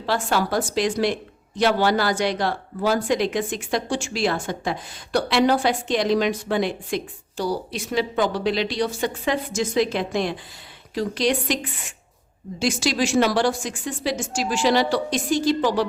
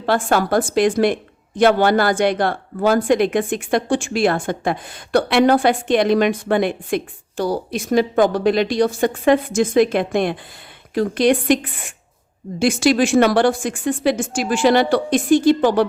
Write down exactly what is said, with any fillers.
पास sample space में या one आ जाएगा, वन से लेकर सिक्स तक कुछ भी आ सकता है। तो एन ऑफ एस के एलिमेंट्स बने सिक्स, तो इसमें प्रोबेबिलिटी ऑफ सक्सेस जिसे कहते हैं, क्योंकि six distribution number of sixes पे डिस्ट्रीब्यूशन है, तो इसी की प्रोबेबिलिटी